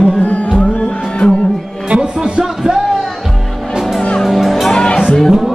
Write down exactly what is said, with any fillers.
Posso chanter?